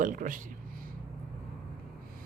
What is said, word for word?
double crochet.